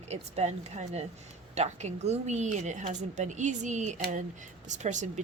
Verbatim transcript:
it's been kind of dark and gloomy and it hasn't been easy, and this person